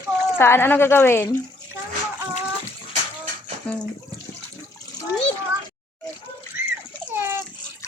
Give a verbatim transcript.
Saan? Ano gagawin? Hmm.